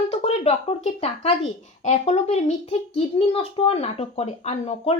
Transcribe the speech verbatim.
করে ডক্টরকে টাকা দিয়ে একলব্যের মিথ্যে কিডনি নষ্ট হওয়ার নাটক করে আর নকল